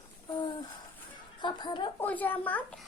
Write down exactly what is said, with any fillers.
Kaparı o zaman